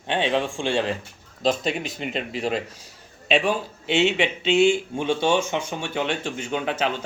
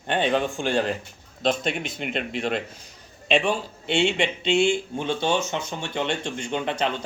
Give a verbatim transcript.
হ্যাঁ, এভাবে ফুলে যাবে দশ থেকে বিশ মিনিটের ভিতরে। এবং এই ব্যাটারি মূলত সবসময় চলে, চব্বিশ ঘন্টা চালু